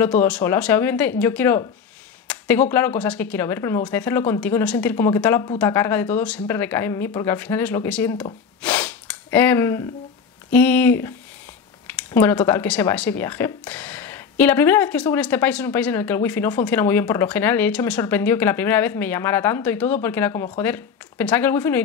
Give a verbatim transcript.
todo sola. O sea, obviamente yo quiero... Tengo claro cosas que quiero ver, pero me gustaría hacerlo contigo y no sentir como que toda la puta carga de todo siempre recae en mí, porque al final es lo que siento. Eh, y... Bueno, total, que se va ese viaje. Y la primera vez que estuve en este país es un país en el que el wifi no funciona muy bien por lo general, y de hecho me sorprendió que la primera vez me llamara tanto y todo, porque era como, joder, pensaba que el wifi no